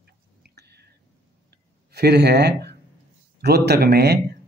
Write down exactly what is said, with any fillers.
फिर है रोहतक में